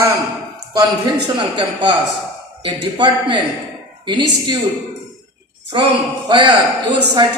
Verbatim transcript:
conventional campus, a department, institute from where your certificate